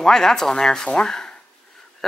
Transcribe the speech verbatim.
Why that's on there for?